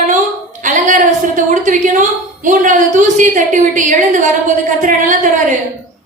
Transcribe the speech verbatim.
அலங்கார வஸ்திரத்தை உடுத்து வைக்கணும். மூன்றாவது தூசி தட்டி விட்டு எழுந்து வரும்போது கர்த்தர் என்னெல்லாம் தருவாரு?